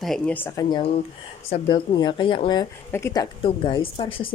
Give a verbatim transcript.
tahi niya sa kanyang sa belt niya. Kaya nga nakita ko guys, para sa